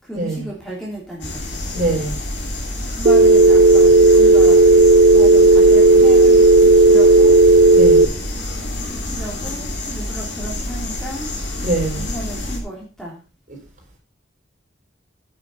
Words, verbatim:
그 네. 음식을 발견했다는 거죠. 네. 그거는 아까 뭔가 가게에서 해주시려고 네. 주시려고 일부러 그렇게 하니까 네. 의사를 신고했다.